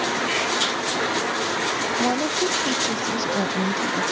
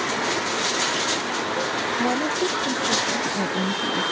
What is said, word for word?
Biology teaches us that nature is